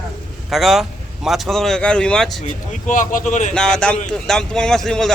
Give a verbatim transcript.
কাকা মাছ কত করে কাকা? রুই মাছ কত করে? না দাম দাম তোমার মাছ তুমি বলতে